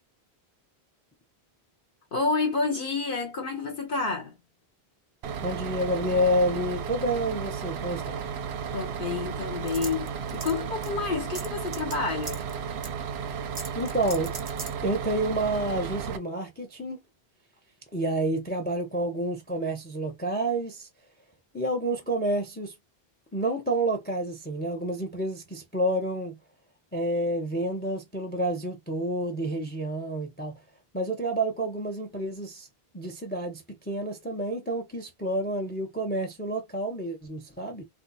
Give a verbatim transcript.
Oi, bom dia. Como é que você tá? Bom dia, Gabriele. Tudo bem, e você? Como está? Tô bem também. Me conta um pouco mais. O que que você trabalha? Então, eu tenho uma agência de marketing e aí trabalho com alguns comércios locais e alguns comércios não tão locais assim, né? Algumas empresas que exploram eh, vendas pelo Brasil todo e região e tal. Mas eu trabalho com algumas empresas de cidades pequenas também, então que exploram ali o comércio local mesmo, sabe?